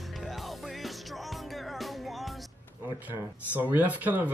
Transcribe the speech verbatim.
Okay, so we have kind of